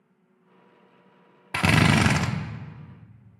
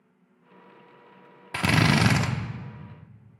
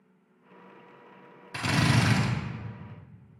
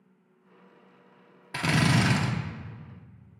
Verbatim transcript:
(no speech)